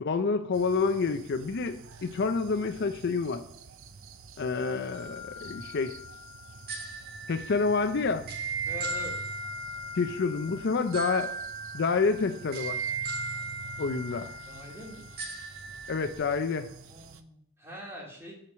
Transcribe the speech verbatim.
Onları kovalaman gerekiyor. Bir de Eternal'da mesela şeyim var. Ee, şey... Testere vardı ya. Evet evet. Kesiyordum. Bu sefer da daire testere var. Oyunda. Daire mi? Evet daire. Ha şey...